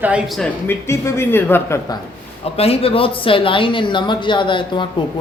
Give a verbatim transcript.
types है, मिट्टी पे भी निर्भर करता है और कहीं पे बहुत सैलाइन है, नमक ज़्यादा है तो वहाँ कोको